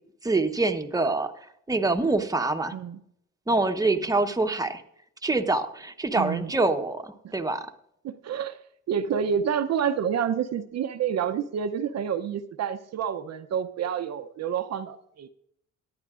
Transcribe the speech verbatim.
自己建一个那个木筏嘛，嗯，那我自己飘出海去找去找人救我，嗯，对吧？也可以，但不管怎么样，就是今天跟你聊这些就是很有意思，但希望我们都不要有流落荒岛的那一天。